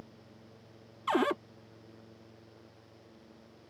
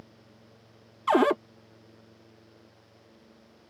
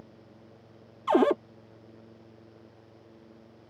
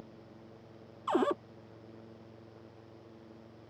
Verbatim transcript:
(no speech)